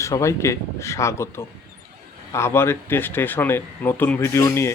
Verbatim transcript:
সবাইকে স্বাগত আবার একটি স্টেশনের নতুন ভিডিও নিয়ে